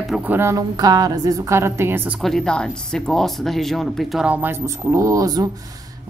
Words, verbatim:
procurando um cara, às vezes o cara tem essas qualidades, você gosta da região do peitoral mais musculoso,